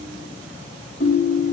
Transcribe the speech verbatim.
(no speech)